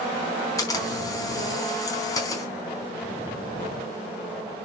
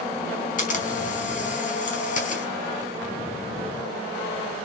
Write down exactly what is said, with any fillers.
(no speech)